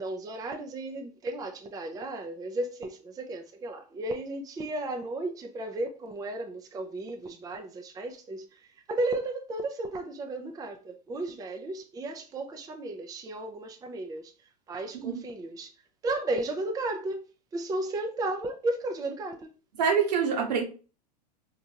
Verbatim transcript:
dão os horários e tem lá atividade, ah, exercício, não sei o que, não sei o que lá. E aí a gente ia à noite pra ver como era a música ao vivo, os bailes, as festas. A galera tava toda sentada jogando carta. Os velhos e as poucas famílias. Tinham algumas famílias, pais com filhos, também jogando carta. O pessoal sentava e ficava jogando carta. Sabe que eu aprendi